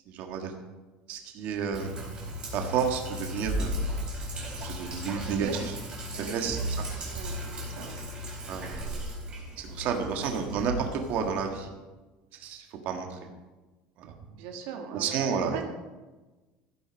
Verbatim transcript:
Genre, on va dire, ce qui est, heu, à force de devenir, heu, de limite négatif, faiblesse, c'est ça? Ouais. C'est pour ça, de toute façon, dans dans n'importe quoi dans la vie, il faut pas montrer. Voilà. Bien sûr, De toute heu, façon, en fait voilà.